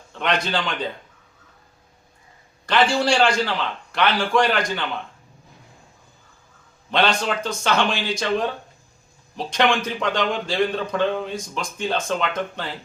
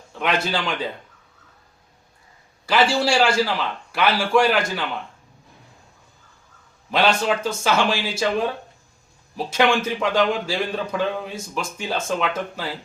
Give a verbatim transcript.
राजीनामा द्या. का देऊ नये राजीनामा? का नकोय राजीनामा? मला असं वाटतं सहा महिन्याच्या वर मुख्यमंत्री पदावर देवेंद्र फडणवीस बसतील असं वाटत नाही.